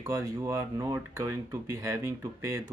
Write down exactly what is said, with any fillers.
because you are not going to be having to pay